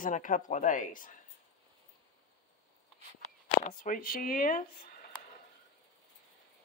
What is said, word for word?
in a couple of days. How sweet she is.